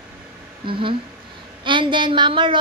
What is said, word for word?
Mm-hmm. And then Mama